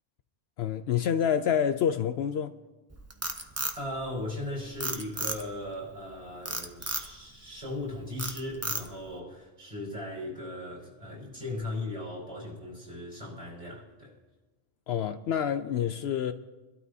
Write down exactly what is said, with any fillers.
嗯，你现在在做什么工作？呃，我现在是一个呃生物统计师，然后是在一个呃健康医疗保险公司上班这样。对。哦，那你是？